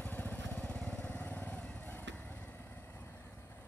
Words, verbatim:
(no speech)